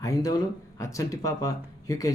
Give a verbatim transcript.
హైందవులు అచ్చంటి పాప యూకేజీ